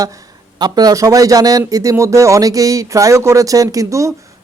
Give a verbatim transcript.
আপনারা সবাই জানেন, ইতিমধ্যে অনেকেই ট্রাইও করেছেন কিন্তু